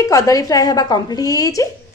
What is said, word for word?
कदली fry हवा complete